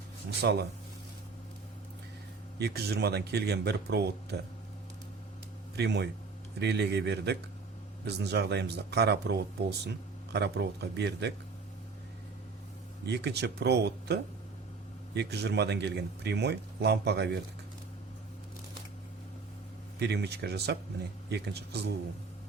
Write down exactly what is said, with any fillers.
Мысалы екі жүз жиырмадан келген бір проводты прямой релеге бердік. Біздің жағдайымызда қара провод болсын. Қара проводқа бердік. Екінші проводты екі жүз жиырмадан келген прямой лампаға бердік. Перемычка жасап, міне екінші қызыл